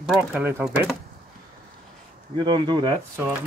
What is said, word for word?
broke a little bit. You don't do that, so